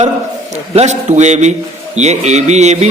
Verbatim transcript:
plus two A B, ये A B A B